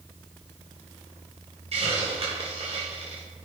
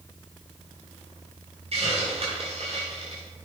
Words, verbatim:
(no speech)